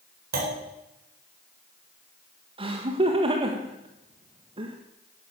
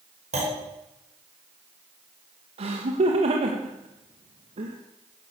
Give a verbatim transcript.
(no speech)